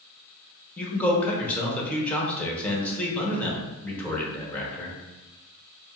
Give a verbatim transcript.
"You can go cut yourself a few chopsticks and sleep under them," retorted Ned Rector.